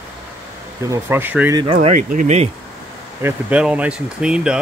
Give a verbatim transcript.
Get a little frustrated. All right, look at me. I got the bed all nice and cleaned up.